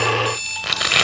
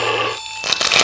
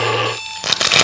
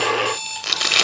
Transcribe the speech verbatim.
(no speech)